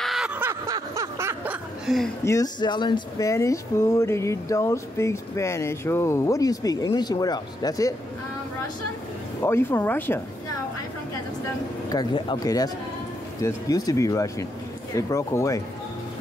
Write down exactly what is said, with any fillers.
You selling Spanish food and you don't speak Spanish. Oh, what do you speak? English and what else? That's it? Um, Russian. Oh, you from Russia? No, I'm from Kazakhstan. Okay, that's that used to be Russian. They broke away.